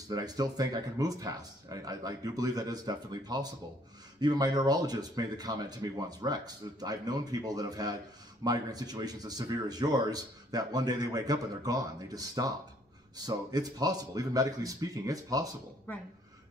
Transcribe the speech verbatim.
that I still think I can move past. I, I, I do believe that is definitely possible. Even my neurologist made the comment to me once, Rex, I've known people that have had migraine situations as severe as yours, that one day they wake up and they're gone, they just stop. So it's possible, even medically speaking, it's possible. Right.